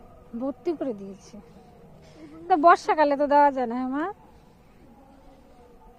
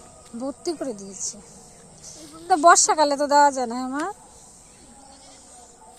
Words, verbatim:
ভর্তি করে দিয়েছে। তো বর্ষাকালে তো দেওয়া যায় না মা।